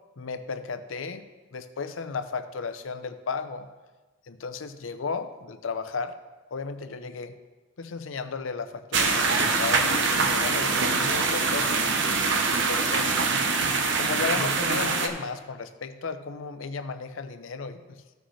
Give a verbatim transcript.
me percaté después en la facturación del pago. Entonces llegó del trabajar, obviamente yo llegué pues enseñándole la facturación del pago. Como ya habíamos tenido temas con respecto a cómo ella maneja el dinero y pues